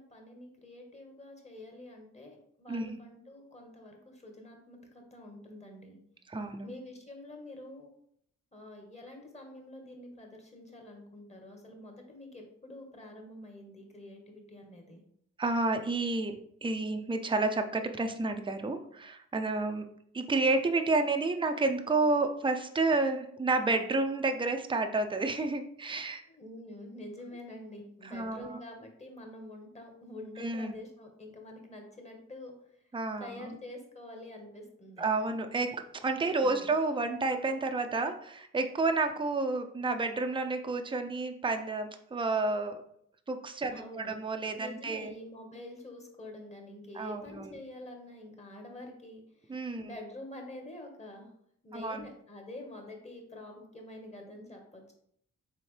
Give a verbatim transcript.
పనిని క్రియేటివ్‌గా చేయాలి అంటే హ్మ్. వాళ్ళకంటూ కొంతవరకు సృజనాత్మకత ఉంటుందండి. అవును. మీ విషయంలో మీరు ఆహ్, ఎలాంటి సమయంలో దీన్ని ప్రదర్శించాలనుకుంటారు? అసలు మొదట మీకెప్పుడు ప్రారంభమయింది క్రియేటివిటీ అనేది? ఆ! ఈ ఈ మీరు చాలా చక్కటి ప్రశ్న అడిగారు. ఆహ్, ఈ క్రియేటివిటీ అనేది నాకెందుకో ఫస్ట్ నా బెడ్‌రూమ్ దగ్గరే స్టార్ట్ అవుతది. హ్మ్. నిజమేనండి. బెడ్‌రూమ్ ఆ! గాబట్టి మనం ఉంటాం. ఉండే హ్మ్. ప్రదేశం ఇంక మనకి నచ్చినట్టు ఆ! తయారు చేసుకోవాలి అనిపిస్తుంది. అవును. ఎక్ అంటే హ్మ్. రోజులో వంట అయిపోయిన తర్వాత ఎక్కువ నాకు నా బెడ్‌రూమ్‌లోనే కూర్చొని పన్ ఆహ్, బుక్స్ అవును. చదువుకోవడమో లేదంటే నిజమే. ఈ మొబైల్ చూసుకోవడం గాని, ఇంకే పని అవునవును. చేయాలన్నా ఇంకా ఆడవారికి హ్మ్. బెడ్‌రూమ్ అనేదే ఒక మెయిన్. అవును. అదే మొదటి ప్రాముఖ్యమైన గదని చెప్పొచ్చు.